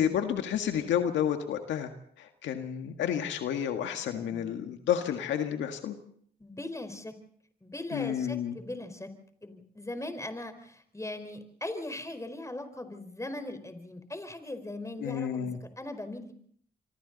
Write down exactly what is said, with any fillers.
برضه بتحسّي إن الجو دوّة وقتها كان أريح شوية وأحسن من الضغط الحالي اللي بيحصل؟ بلا شك، بلا شك، إمم. بلا شك. اب زمان أنا يعني أي حاجة ليها علاقة بالزمن القديم، أي حاجة زمان ليها علاقة إمم. بالذكرى، أنا باميل